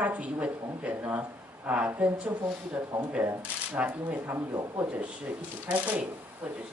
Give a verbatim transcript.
发掘一位同仁呢，啊，跟政风处的同仁，那因为他们有或者是一起开会，或者是